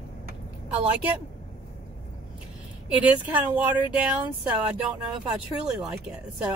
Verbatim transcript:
I like it. It is kind of watered down, so I don't know if I truly like it. So